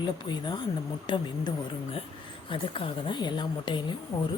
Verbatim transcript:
உள்ளே போய் தான் அந்த முட்டை வெந்து வருங்க. அதுக்காக தான் எல்லா முட்டையிலையும் ஒரு